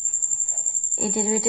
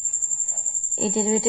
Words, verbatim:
এটার ভিতরে